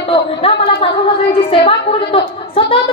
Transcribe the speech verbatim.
ना मला सासू सासऱ्यांची सेवा करू देतो सतत